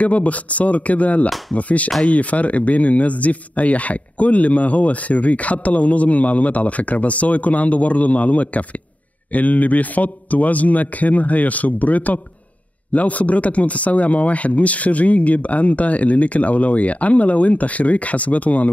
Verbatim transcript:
إجابة باختصار كده لا، مفيش أي فرق بين الناس دي في أي حاجة. كل ما هو خريج حتى لو نظم المعلومات على فكرة، بس هو يكون عنده برضه المعلومة الكافية. اللي بيحط وزنك هنا هي خبرتك. لو خبرتك متساوية مع واحد مش خريج يبقى أنت اللي ليك الأولوية. أما لو أنت خريج حاسبات ومعلومات